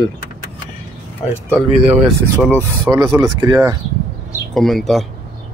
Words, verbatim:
Ahí está el video ese, solo, solo eso les quería comentar.